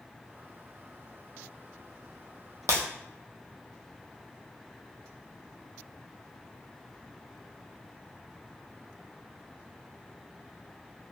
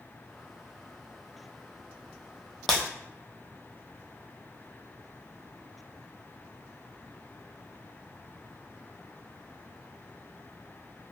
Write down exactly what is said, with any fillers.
(no speech)